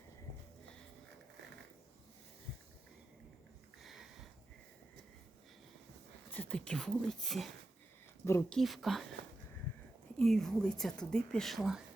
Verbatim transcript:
Це такі вулиці, бруківка. І вулиця туди пішла.